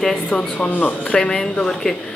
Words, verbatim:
Chiesto un sonno tremendo perché